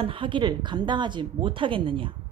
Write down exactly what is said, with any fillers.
하기를 감당하지 못하겠느냐.